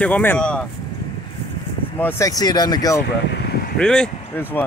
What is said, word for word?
Your comment. Uh, more sexy than the girl, bro. Really? This one.